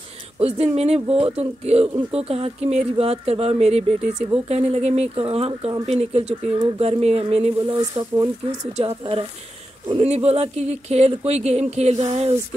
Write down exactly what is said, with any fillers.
उस दिन मैंने बहुत उनके उनको कहा कि मेरी बात करवाओ मेरे बेटे से। वो कहने लगे मैं काम काम पे निकल चुकी हूँ, वो घर में है। मैंने बोला उसका फ़ोन क्यों स्विच ऑफ आ रहा है? उन्होंने बोला कि ये खेल कोई गेम खेल रहा है उसके